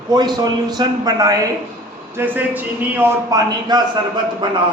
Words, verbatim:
कोई सॉल्यूशन बनाए, जैसे चीनी और पानी का शरबत बना